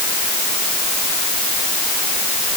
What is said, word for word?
(no speech)